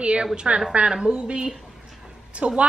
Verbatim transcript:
Here we're trying to find a movie to watch.